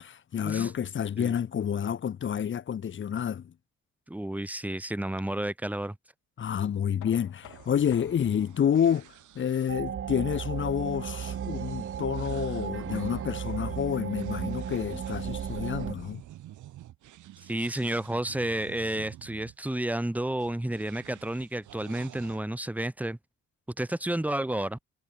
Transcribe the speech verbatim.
Ya veo que estás bien acomodado con tu aire acondicionado. Uy, sí, sí, no me muero de calor. Ah, muy bien. Oye, ¿y tú eh, tienes una voz, un tono de una persona joven? Me imagino que estás estudiando, ¿no? Sí, señor José, eh, estoy estudiando ingeniería mecatrónica actualmente en noveno semestre. ¿Usted está estudiando algo ahora?